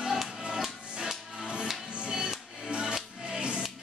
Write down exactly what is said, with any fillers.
(no speech)